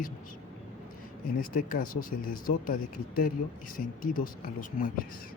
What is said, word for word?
mismos. En este caso se les dota de criterio y sentidos a los muebles.